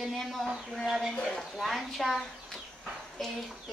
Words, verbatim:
Tenemos primeramente la plancha, este,